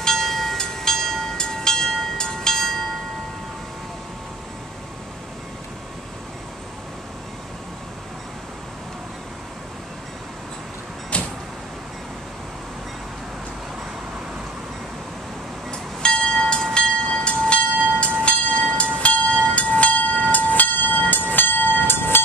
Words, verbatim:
(no speech)